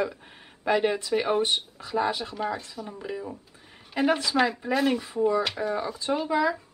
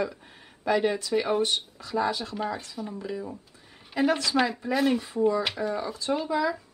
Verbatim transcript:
bij de twee O's glazen gemaakt van een bril. En dat is mijn planning voor uh, oktober.